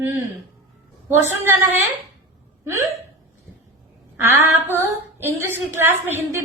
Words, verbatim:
हम्म washroom जाना है? हम्म आप इंग्लिश की क्लास में हिंदी